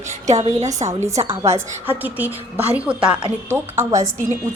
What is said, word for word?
त्यावेळेला सावलीचा आवाज हा किती भारी होता आणि तो आवाज तिने